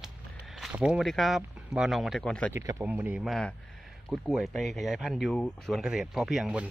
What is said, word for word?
ครับผมสวัสดีครับบ่าวนองวัฒกรสาจิตกับผมมือนี้มากุดกล้วยไปขยายพันธุ์อยู่สวนเกษตรพอเพียงบน